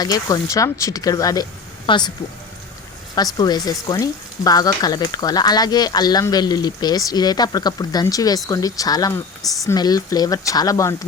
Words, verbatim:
అలాగే కొంచెం చిటికెడు అదే పసుపు పసుపు వేసేసుకొని బాగా కలబెట్టుకోవాలి. అలాగే అల్లం వెల్లుల్లి పేస్ట్ ఇదైతే అప్పటికప్పుడు దంచి వేసుకోండి, చాలా స్మెల్ ఫ్లేవర్ చాలా బాగుంటుంది.